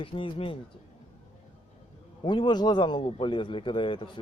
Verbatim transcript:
Их не измените. У него же глаза на лоб полезли, когда я это все